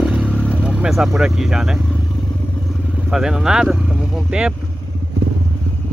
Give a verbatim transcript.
Vamos começar por aqui já, né? Não fazendo nada, estamos com tempo.